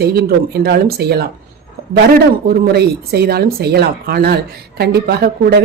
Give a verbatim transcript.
செய்கின்றோம் என்றாலும் செய்யலாம், வருடம் ஒரு முறை செய்தாலும் செய்யலாம். ஆனால் கண்டிப்பாக கூடவே